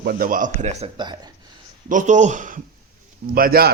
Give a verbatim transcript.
पर दबाव रह सकता है। दोस्तों बाजार